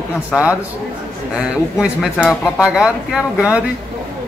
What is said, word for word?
Cansados, é, o conhecimento será propagado, que era o grande